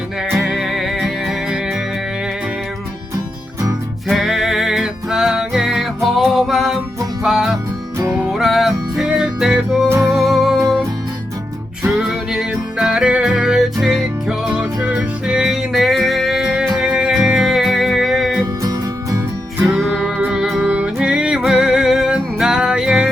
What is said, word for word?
세상의 험한 풍파 몰아칠 때도 주님 나를 지켜주시네. 주님은 나의